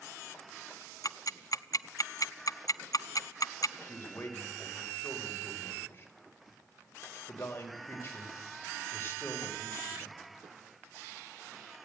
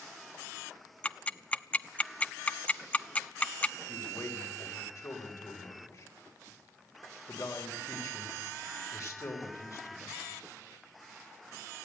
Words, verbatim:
He's waiting for his children to emerge. The dying preacher is still a future.